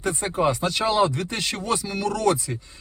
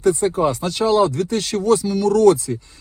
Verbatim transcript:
ТЦК. Спочатку в дві тисячі восьмому році